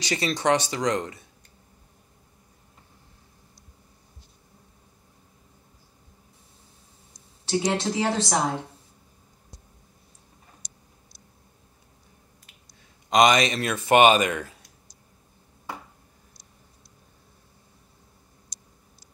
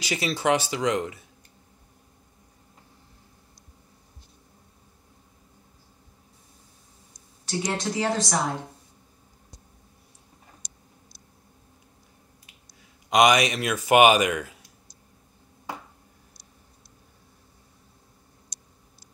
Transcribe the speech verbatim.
Chicken cross the road. To get to the other side. I am your father.